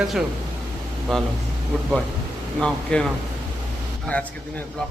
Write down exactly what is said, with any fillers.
আছো? ভালো, good boy. নাও খেয়ে নাও। আজকের দিনের ব্লগ